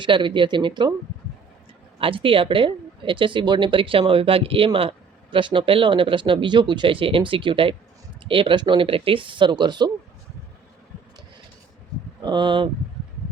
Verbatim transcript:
નમસ્કાર વિદ્યાર્થી મિત્રો, આજથી આપણે એચએસસી બોર્ડની પરીક્ષામાં વિભાગ એમાં પ્રશ્ન પહેલો અને પ્રશ્ન બીજો પૂછાય છે એમસીક્યુ ટાઈપ એ પ્રશ્નોની પ્રેક્ટિસ શરૂ કરશું.